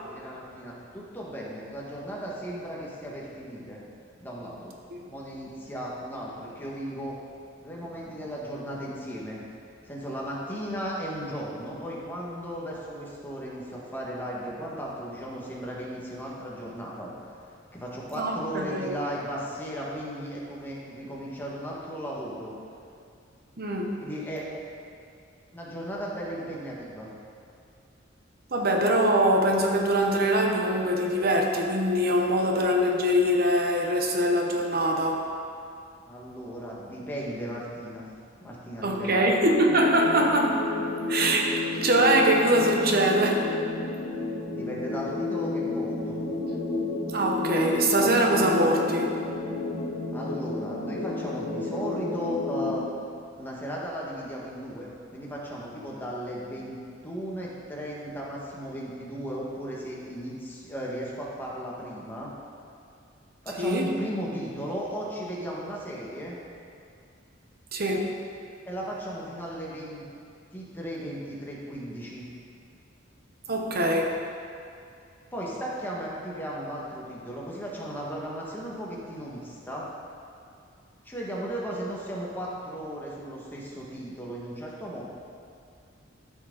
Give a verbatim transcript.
Era, era tutto bene, la giornata sembra che stia per finire da un lato, poi ne inizia un altro, perché io vivo tre momenti della giornata insieme, nel senso la mattina è un giorno, poi quando verso quest'ora inizio a fare live e quant'altro, diciamo sembra che inizi un'altra giornata, che faccio quattro ore di live a sera, quindi è come ricominciare un altro lavoro. Mm. Quindi è una giornata bella impegnativa. Vabbè, però penso che durante le live comunque ti diverti, quindi è un modo per alleggerire il resto della giornata. Allora, dipende Martina. Martina ok. Cioè, che cosa succede? Dipende dal titolo che porto. Ah, ok. Stasera cosa porti? Allora, noi facciamo di solito uh, una serata la dividiamo in due, quindi facciamo tipo dalle ventuno e trenta, massimo ventidue, oppure se inizio, eh, riesco a farla prima, facciamo sì. Il primo titolo, o ci vediamo una serie sì. E la facciamo fino alle ventitré, ventitré, quindici. Ok. Poi stacchiamo e attiviamo un altro titolo, così facciamo una programmazione un pochettino mista. Ci vediamo due cose, non stiamo quattro ore sullo stesso titolo in un certo modo.